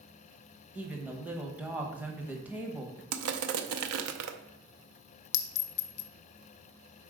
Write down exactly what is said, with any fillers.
Even the little dogs under the table